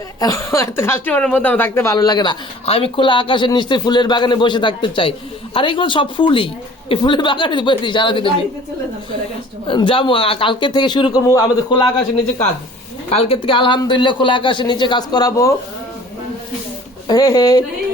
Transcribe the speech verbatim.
এত কাস্টমারের মধ্যে আমার থাকতে ভালো লাগে না। আমি খোলা আকাশের নিচে ফুলের বাগানে বসে থাকতে চাই। আর এগুলো সব ফুলই, এই ফুলের বাগানে বসে সারাদিন যাবো। কালকে থেকে শুরু করবো আমাদের খোলা আকাশের নিচে কাজ। কালকে থেকে আলহামদুলিল্লাহ খোলা আকাশের নিচে কাজ করাবো। হে হে